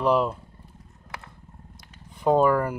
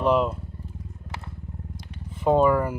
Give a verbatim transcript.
Hello. Four and